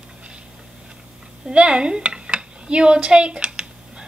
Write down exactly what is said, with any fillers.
Then you will take